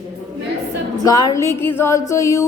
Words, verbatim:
Garlic is also used